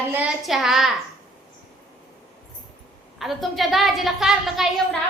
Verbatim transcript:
चहा. आता तुमच्या दाजीला कारलं काय एवढा